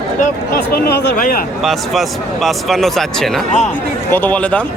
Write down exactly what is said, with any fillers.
পাঁচপান্ন হাজার ভাইয়া। পাঁচ পাঁচ পাঁচপান্ন চাচ্ছে না? কত বলে দাম?